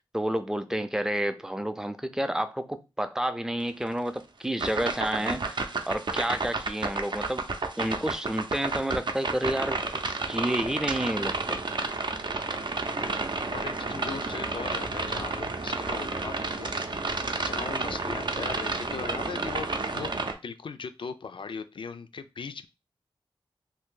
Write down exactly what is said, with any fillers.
तो वो लोग बोलते हैं कि अरे हम लोग हमके क्या यार आप लोग को पता भी नहीं है कि हम लोग मतलब किस जगह से आए हैं और क्या क्या किए हम लोग मतलब उनको सुनते हैं तो हमें लगता है कि अरे यार कुछ किए ही नहीं है ये लोग तो। अरे हम दूर से तो जहाँ पे मैं सोता हूँ ना तो वहाँ मसूरी वगैरह देखते थे और याद है कि वो वो बिल्कुल जो दो पहाड़ी होती है उनके बीच